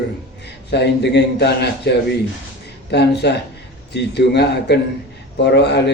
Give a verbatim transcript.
saindenging tanah Jawi tansah didongaaken para